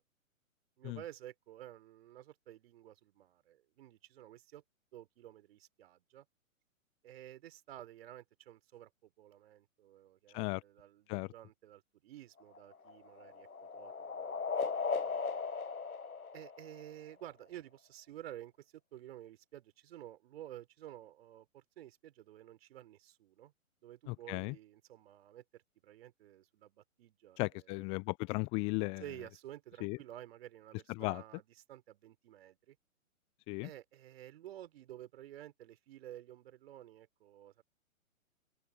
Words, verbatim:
Il mio Mh. paese, ecco, è una sorta di lingua sul mare, quindi ci sono questi otto chilometri di spiaggia, e d'estate chiaramente c'è un sovrappopolamento Certo, chiaramente dal certo. derivante dal turismo, da chi magari, ecco, torna puntualmente. E, ehm, guarda, io ti posso assicurare che in questi otto chilometri di spiaggia ci sono luo ehm, ci sono, uhm, porzioni di spiaggia dove non ci va nessuno, dove tu Okay. puoi, insomma, metterti praticamente sulla battigia ceh che sei e un po' più sei tranquille ris assolutamente sì, tranquillo, hai magari una persona riservate. distante a venti metri, Sì. e, ehm, luoghi dove praticamente le file degli ombrelloni, ecco, sa